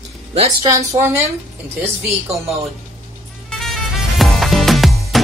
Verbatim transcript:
Let's transform him into his vehicle mode.